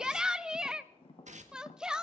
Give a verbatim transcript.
Get out here! We'll kill